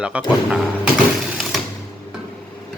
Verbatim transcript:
แล้วก็กดขา